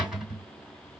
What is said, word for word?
(no speech)